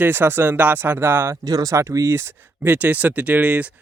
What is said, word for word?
चाळीस आसन दहा साठ दहा झिरो साठ वीस बेचाळीस सत्तेचाळीस